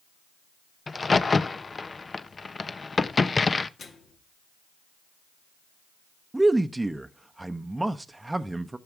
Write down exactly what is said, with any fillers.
Really, dear, I must have him for